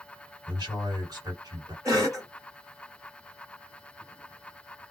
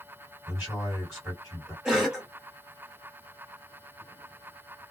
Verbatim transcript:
When shall I expect you back?